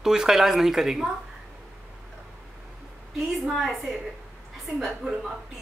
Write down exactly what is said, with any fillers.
तो इसका इलाज नहीं करेगी। प्लीज माँ ऐसे ऐसे मत बोलो माँ, प्लीज।